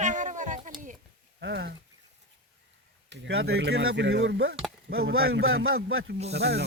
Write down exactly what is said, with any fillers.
हरभरा खाली आहे. हा आता हे केलं आपण हिवर बा बा बा बा